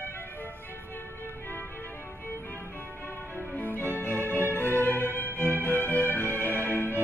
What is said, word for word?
(no speech)